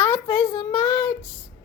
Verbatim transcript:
Life isn't much.